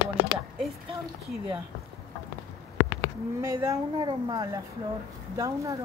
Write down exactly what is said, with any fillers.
bonita. Esta orquídea me da un aroma a la flor, da un aroma